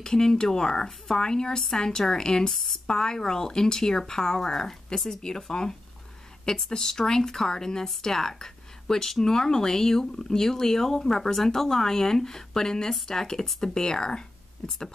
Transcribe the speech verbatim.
can endure. Find your center and spiral into your power. This is beautiful. It's the Strength card in this deck, which normally you, you Leo, represent the lion, but in this deck it's the bear. It's the